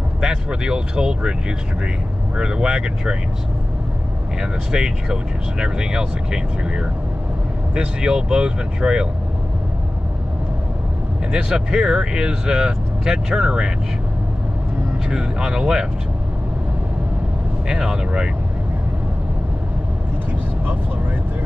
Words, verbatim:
That's where the old toll bridge used to be, where the wagon trains and the stagecoaches and everything else that came through here. This is the old Bozeman Trail. And this up here is uh, Ted Turner Ranch to on the left and on the right. He keeps his buffalo right there.